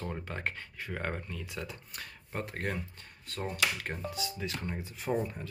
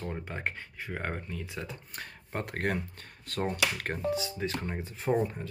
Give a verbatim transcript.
install it back if you ever need that. But again, so you can disconnect the phone and